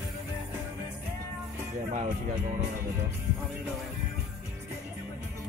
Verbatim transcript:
Yeah, Maya, what you got going on over there? I don't even know, man.